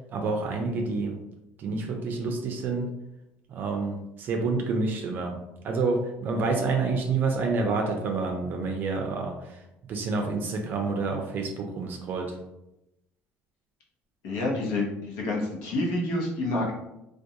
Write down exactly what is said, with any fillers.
aber auch einige, die die nicht wirklich lustig sind. Ähm, sehr bunt gemischt immer. Also man weiß einen eigentlich nie, was einen erwartet, wenn man, wenn man hier äh, ein bisschen auf Instagram oder auf Facebook rumscrollt. Ja, diese, diese ganzen Tiervideos, die mag